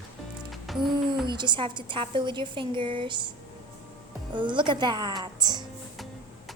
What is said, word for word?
Ooh, you just have to tap it with your fingers. Look at that.